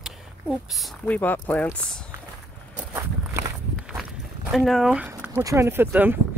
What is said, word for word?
Oops, we bought plants. And now we're trying to fit them